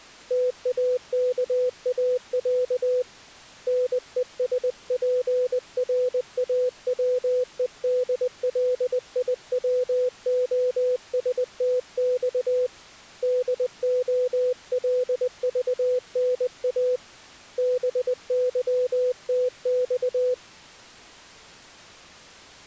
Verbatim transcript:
(no speech)